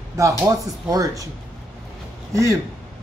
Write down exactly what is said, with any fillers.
da Rossi Sport e